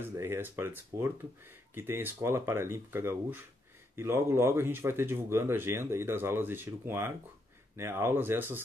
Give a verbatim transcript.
da R S Paradesporto, que tem a Escola Paralímpica Gaúcha, e logo logo a gente vai ter divulgando a agenda aí das aulas de tiro com arco, né? Aulas essas